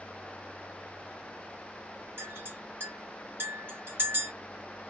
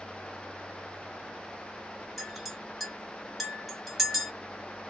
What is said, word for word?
(no speech)